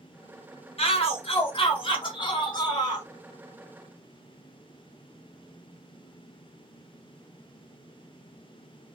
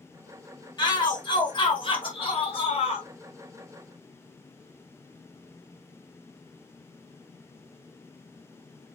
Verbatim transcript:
Ow, ow, ow, ow, ow, ow.